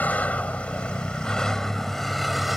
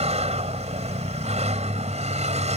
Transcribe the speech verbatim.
(no speech)